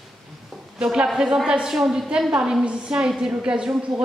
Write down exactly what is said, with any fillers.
Donc la présentation du thème par les musiciens a été l'occasion pour eux